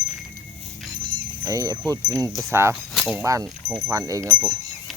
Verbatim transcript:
ไอ้พูดเป็นภาษาของบ้านของควานเองนะผม